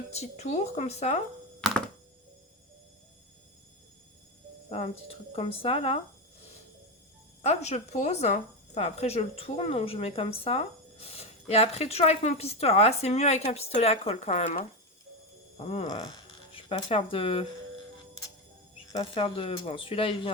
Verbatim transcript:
Petit tour comme ça. Un petit truc comme ça là. Hop, je pose. Enfin, après je le tourne, donc je mets comme ça. Et après, toujours avec mon pistolet. Alors là, c'est mieux avec un pistolet à colle quand même. Hein. Bon, euh, je vais pas faire de... Je vais pas faire de... Bon, celui-là, il vient